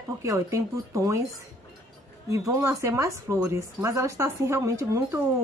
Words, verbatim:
Porque, ó, tem botões e vão nascer mais flores. Mas ela está, assim, realmente muito